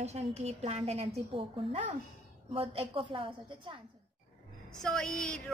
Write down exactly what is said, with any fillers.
కి plant energy పోకుండా ఎక్కువ ఫ్లవర్స్ వచ్చే ఛాన్స్ ఉంది. సో ఈ